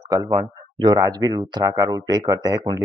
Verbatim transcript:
कलवन जो राजवीर लुथरा का role play करते हैं कुंडली